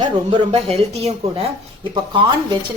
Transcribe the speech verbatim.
ரொம்ப ரொம்ப ஹெல்த்தியும் கூட. இப்போ கார்ன் வச்சு